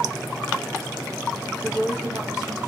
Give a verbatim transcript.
We're going to watch.